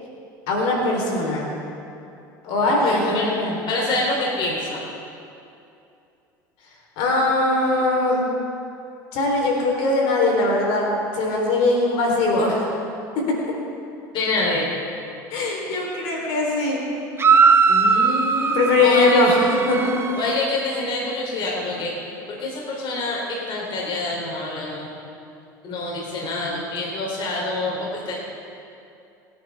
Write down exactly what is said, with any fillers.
a una persona o a alguien. Para saber lo que piensa. Ah, chale, yo creo que de nadie, la verdad. Se me hace bien invasivo. ¿De nadie? Yo creo que sí. Mm, Preferiría no. O alguien que te genere curiosidad, como que, ¿por qué esa persona es tan callada, no habla, no, no dice nada, no piensa, o sea, no, no